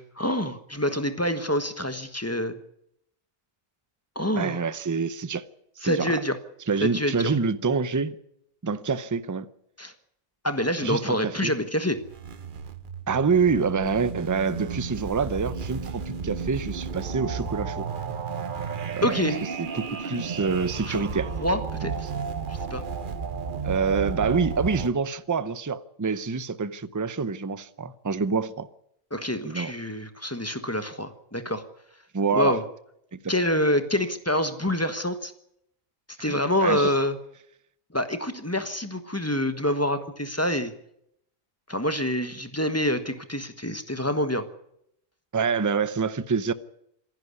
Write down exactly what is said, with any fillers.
Oh, je m'attendais pas à une fin aussi tragique. euh. Ouais, Oh, ouais, c'est c'est dur. C'est ça a dur, dû être là. dur. Ça a T'imagines, dû être dur. t'imagines le danger d'un café quand même. Ah, mais là, je ne Juste un reprendrai plus café. jamais de café. Ah oui, oui, ah bah, ouais, eh bah, depuis ce jour-là, d'ailleurs, je ne prends plus de café, je suis passé au chocolat chaud. Ok. Euh, parce que c'est beaucoup plus euh, sécuritaire. Froid, peut-être. Je sais pas. Euh, bah oui, ah oui, je le mange froid, bien sûr. Mais c'est juste, ça s'appelle du chocolat chaud, mais je le mange froid. Enfin, je le bois froid, Ok, donc évidemment. tu consommes des chocolats froids. D'accord. Voilà, Wow. Quelle, exactement. euh, quelle expérience bouleversante. C'était vraiment. Ah, je- euh, Bah écoute, merci beaucoup de, de m'avoir raconté ça et. Enfin, moi j'ai j'ai bien aimé euh, t'écouter, c'était c'était vraiment bien. Ouais, bah ouais, ça m'a fait plaisir.